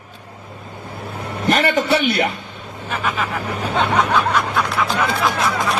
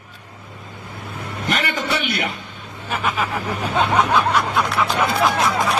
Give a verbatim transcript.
मैंने तो कर लिया।